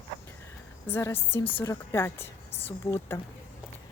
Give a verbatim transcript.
Зараз сім сорок п'ять, субота.